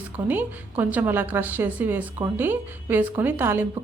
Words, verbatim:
వేసుకొని కొంచెం అలా క్రష్ చేసి వేసుకోండి. వేసుకొని తాలింపు